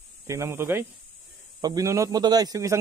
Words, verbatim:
Tingnan mo to guys. Pag binunot mo to guys, yung isang